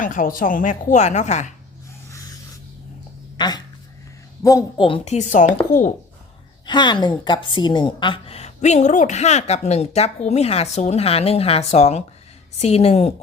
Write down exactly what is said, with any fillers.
เขาช่องแม่ครัวเนาะค่ะอ่ะวงกลมที่สองคู่ห้าหนึ่งกับสี่หนึ่งอ่ะวิ่งรูดห้ากับหนึ่งจับคู่มีหาศูนย์หาหนึ่งหาสองสี่หนึ่ง